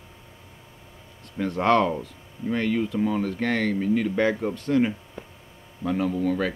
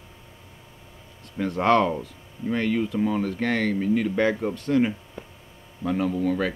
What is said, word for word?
Spencer Hawes. You ain't used him on this game, and you need a backup center. My number one recommendation.